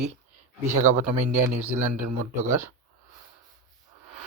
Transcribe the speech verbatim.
Visakhapatnam India নিউজিল্যান্ডের মধ্যকার